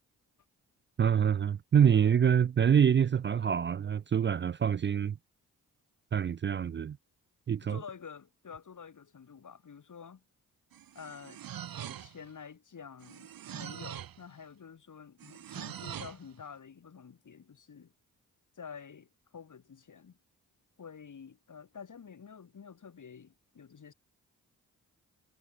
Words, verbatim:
嗯嗯嗯，那你这个能力一定是很好啊，那主管很放心让你这样子一周。做到一个对啊，做到一个程度吧。比如说，呃，以钱来讲没有，那还有就是说，遇到很大的一个不同点，就是在 COVID 之前，会呃，大家没没有没有特别有这些